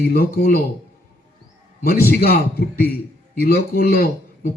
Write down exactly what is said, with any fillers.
ఈ లోకంలో మనిషిగా పుట్టి ఈ లోకంలో